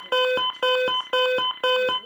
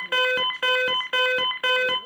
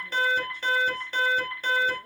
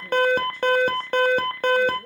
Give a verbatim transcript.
(no speech)